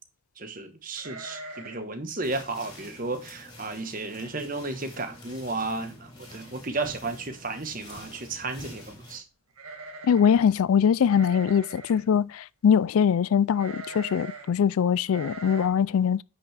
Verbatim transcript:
就是事实，就比如说文字也好，比如说啊、一些人生中的一些感悟啊，我对我比较喜欢去反省啊，去参这些东西。哎，我也很喜欢，我觉得这还蛮有意思的。就是说，你有些人生道理，确实不是说是你完完全全